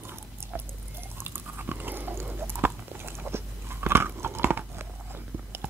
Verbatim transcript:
(no speech)